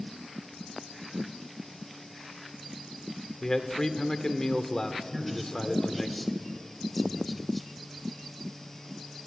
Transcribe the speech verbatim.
We had three pemmican meals left and decided to make